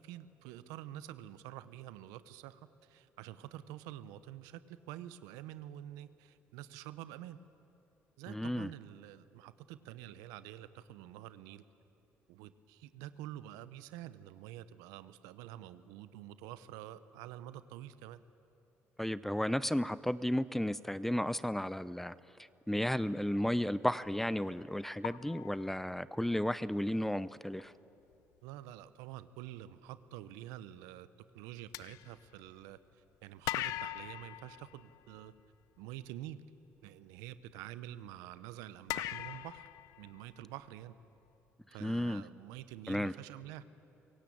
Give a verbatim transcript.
في في إطار النسب المُصرّح بيها من وزارة الصحة، عشان خاطر توصل للمواطن بشكل كويس وآمن، وإن الناس تشربها بأمان. زائد طبعًا إمم. ال المحطات التانية اللي هي العادية اللي بتاخد من نهر النيل، ودي ده كله بقى بيساعد إن المَيّة تبقى مستقبلها موجود ومتوفرة على المدى الطويل كمان. طيب هو نفس المحطات دي ممكن نستخدمها أصلًا على ال مياه ال المَيّة البحر يعني وال والحاجات دي والّا كل واحد وليه نوع مختلف؟ لا، لا، لأ، طبعًا كل محطة وليها ال التكنولوجيا بتاعتها في ال يعني محطة التحلية ما ينفعش تاخد مَيّة النيل، لإن هي بتتعامل مع نزع الأملاح من البحر، من مَيّة البحر يعني، إمم، فمَيّة النيل ما تمام. فيهاش أملاح.